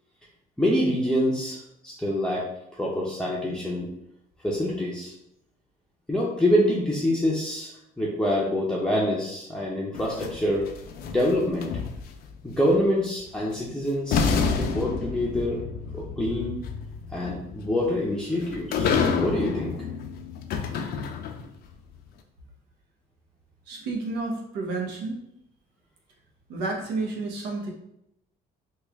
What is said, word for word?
Many regions still lack proper sanitation facilities. You know, preventing diseases require both awareness and infrastructure development. Governments and citizens need to work together for clean and water initiatives. What do you think? Speaking of prevention, vaccination is something